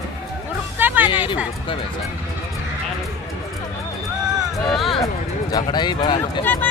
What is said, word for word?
झगडा ही बड़ा